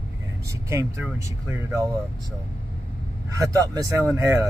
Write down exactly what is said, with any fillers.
And she came through and she cleared it all up. So I thought Miss Helen had a